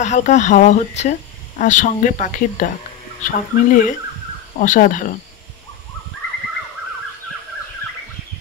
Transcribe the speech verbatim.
হালকা হাওয়া হচ্ছে আর সঙ্গে পাখির ডাক, সব মিলিয়ে অসাধারণ।